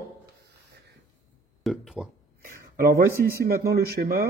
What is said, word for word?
deux, trois. Alors voici ici maintenant le schéma.